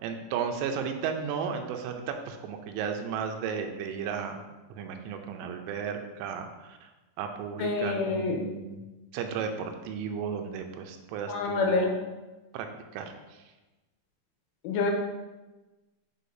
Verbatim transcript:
Entonces, ahorita no, entonces ahorita pues como que ya es más de, de ir a, pues me imagino que una alberca, a pública, Sí, algún centro deportivo donde pues puedas tú ándale. practicar. Yo